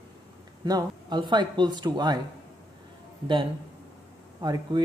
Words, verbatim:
Now alpha equals to I, then our equation